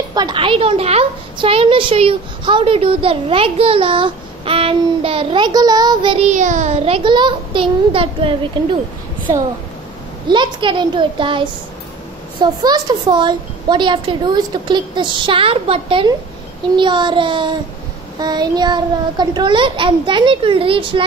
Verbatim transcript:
but I don't have, so I am going to show you how to do the regular and uh, regular very uh, regular thing that uh, we can do. So let's get into it, guys. So first of all, what you have to do is to click the share button in your uh, uh, in your uh, controller, and then it will reach like